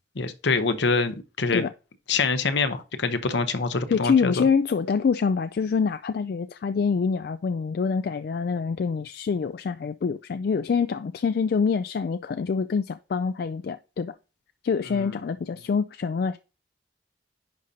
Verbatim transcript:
也对，我觉得就是对吧？千人千面嘛，就根据不同的情况做出不对，就有些同的抉择。人走在路上吧，就是说，哪怕他只是擦肩与你而过，你都能感觉到那个人对你是友善还是不友善。就有些人长得天生就面善，你可能就会更想帮他一点儿，对吧？就有些人长嗯，得比较凶神恶